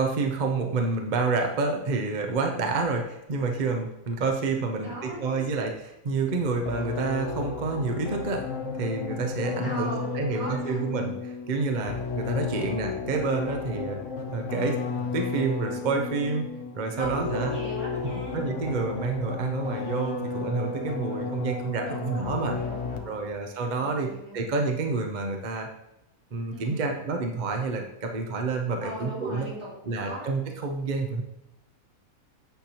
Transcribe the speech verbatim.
Coi phim không một mình mình bao rạp á thì, ờ, quá đã rồi, nhưng mà khi mà mình coi phim mà mình đi Đó. coi với lại nhiều cái người mà người ta không có nhiều ý thức á, thì người ta sẽ ảnh hưởng đến Ờ, trải nghiệm coi đó. phim của mình. Kiểu như là, người ta nói chuyện nè, kế bên á thì, ờ, ờ, kể tiếp phim rồi spoil phim, rồi sau đó Ừ, hả, nhiều lắm nha. có những cái người mà mang đồ ăn ở ngoài vô thì cũng ảnh hưởng tới cái mùi không gian trong rạp nó cũng nhỏ mà. Rồi, ờ, sau đó đi, thì có những cái người mà người ta, ừm, kiểm tra thông báo điện thoại hay là cầm điện thoại lên và bạn Ờ, tưởng đúng tượng rồi, á liên tục, là đó. trong cái không gian